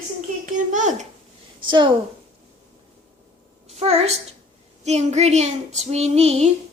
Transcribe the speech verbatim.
And can't get a mug. So, first, the ingredients we need